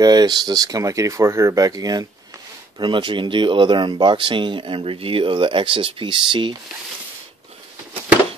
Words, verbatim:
Guys, this is Killmike eighty-four here, back again. Pretty much we're going to do another unboxing and review of the X S P C.